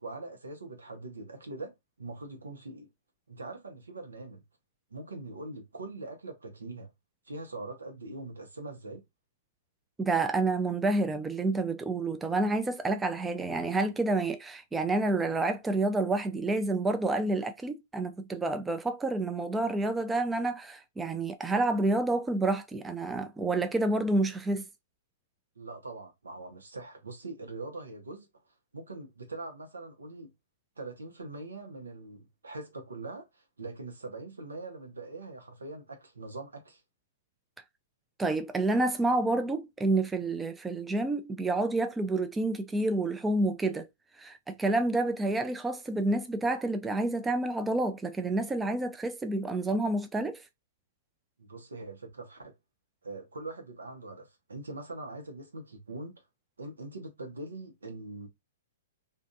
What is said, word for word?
وعلى اساسه بتحددي الاكل ده المفروض يكون فيه ايه. انت عارفه ان في برنامج ممكن يقول لك كل اكله بتاكليها فيها سعرات قد ايه ومتقسمه ازاي؟ ده أنا منبهرة باللي أنت بتقوله. طب أنا عايزة أسألك على حاجة، يعني هل كده ما ي... يعني أنا لو لعبت رياضة لوحدي لازم برضو أقلل أكلي؟ أنا كنت ب... بفكر إن موضوع الرياضة ده إن أنا يعني هلعب رياضة وأكل براحتي أنا، ولا كده برضو مش هخس؟ لا طبعا، ما هو مش سحر. بصي، الرياضه هي جزء. ممكن بتلعب مثلا قولي ثلاثين في المية من الحسبه كلها، لكن ال سبعين في المية اللي متبقيه هي حرفيا اكل، نظام اكل. طيب اللي أنا أسمعه برضو إن في ال... في الجيم بيقعدوا ياكلوا بروتين كتير ولحوم وكده. الكلام ده بيتهيألي خاص بالناس بتاعت اللي بتبقى عايزة تعمل عضلات، لكن الناس اللي عايزة تخس بيبقى نظامها مختلف. بصي، هي الفكره في حاجه. آه، كل واحد بيبقى عنده هدف. انت مثلا عايزه جسمك يكون، إن- انت بتبدلي